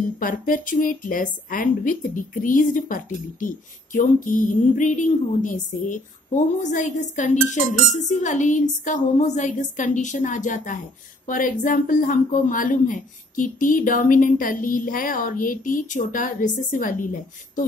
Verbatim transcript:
perpetuate and with decreased fertility, क्योंकि inbreeding होने से homozygous condition, recessive alleles का homozygous condition आ जाता है. For example, हमको मालूम है कि T dominant allele है और ये T छोटा recessive allele है, तो